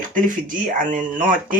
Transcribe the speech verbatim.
يختلف الدقيق عن النوع التاني.